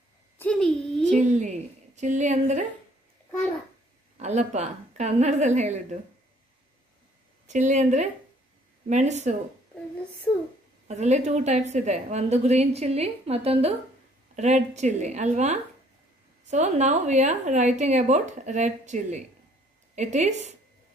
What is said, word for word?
Chilli chilli chilli ಅಂದ್ರೆ ಖಾರ ಅಲ್ಲಪ್ಪ, ಕನ್ನಡದಲ್ಲಿ ಹೇಳಿದ್ದು. ಚಿಲ್ಲಿ ಅಂದ್ರೆ ಮೆಣಸು. ಮೆಣಸು ಅದರಲ್ಲಿ ಟೂ ಟೈಪ್ಸ್ ಇದೆ, ಒಂದು ಗ್ರೀನ್ ಚಿಲ್ಲಿ ಮತ್ತೊಂದು ರೆಡ್ ಚಿಲ್ಲಿ ಅಲ್ವಾ? So now we are writing about red chilli. It is